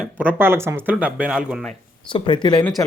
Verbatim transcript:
పురపాలక సంస్థలు డెబ్బై నాలుగు ఉన్నాయి. సో ప్రతి లైన్